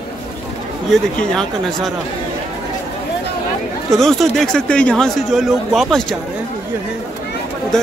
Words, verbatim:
ये देखिए यहाँ का नज़ारा। तो दोस्तों देख सकते हैं यहाँ से जो लोग वापस जा रहे हैं, ये है